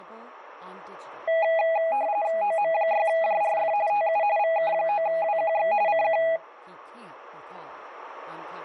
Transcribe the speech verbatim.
On digital. Crow portrays an ex-homicide detective unraveling a brutal murder he can't recall. Uncover